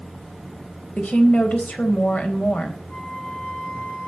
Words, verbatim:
The king noticed her more and more.